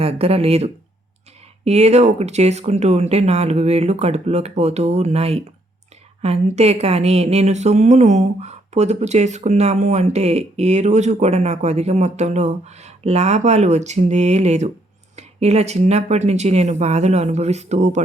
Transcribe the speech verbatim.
దగ్గర లేదు. ఏదో ఒకటి చేసుకుంటూ ఉంటే నాలుగు వేళ్ళు కడుపులోకి పోతూ ఉన్నాయి. అంతేకాని నేను సొమ్మును పొదుపు చేసుకున్నాము అంటే ఏ రోజు కూడా నాకు అధిక మొత్తంలో లాభాలు వచ్చిందే లేదు. ఇలా చిన్నప్పటి నుంచి నేను బాధలు అనుభవిస్తూ